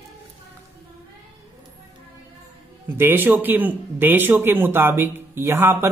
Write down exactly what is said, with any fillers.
देशों के देशों के मुताबिक यहाँ पर